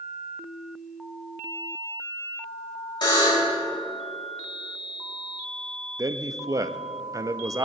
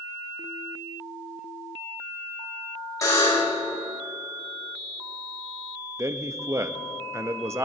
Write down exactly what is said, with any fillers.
Then he fled, and it was